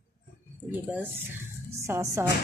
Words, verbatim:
ये बस साथ साथ